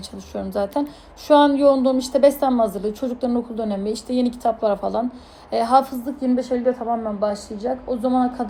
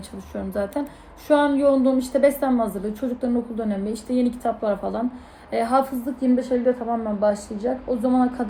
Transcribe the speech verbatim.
çalışıyorum zaten. Şu an yoğunluğum işte beslenme hazırlığı, çocukların okul dönemi, işte yeni kitaplar falan. E, hafızlık yirmi beş Eylül'de tamamen başlayacak. O zamana kadar